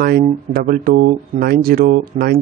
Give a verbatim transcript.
nine two two nine zero nine